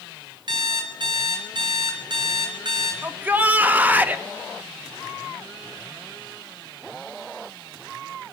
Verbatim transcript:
Oh, God!